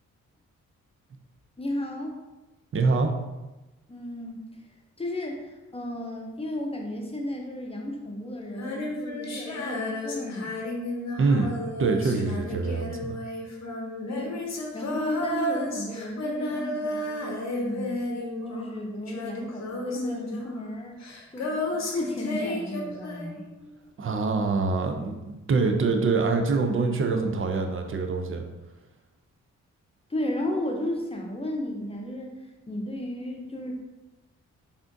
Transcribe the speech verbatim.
你好，你好。嗯，就是呃，因为我感觉现在就是养宠物的人 Running 就是 from the 越来越多 shadows 了 and 嘛，hiding in the 嗯，对，确 hollows, 实是 trying to 这个样 get 子的。away from 对，memories of 然后但是有很 us. 多人就 We're 是 not 养宠物，alive 嗯，就是比 anymore. 如说 Try to 养狗狗，他 close the 们出门 door. 儿就 Ghosts 四 can 天不见 take 人，your 你知道吗？place. 啊，对对对，哎，这种东西确实很讨厌的，这个东西。对，然后我就是想问你一下，就是你对于就是